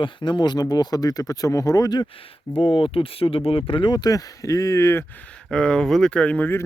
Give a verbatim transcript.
не можна було ходити по цьому городі, бо тут всюди були прильоти і велика ймовірність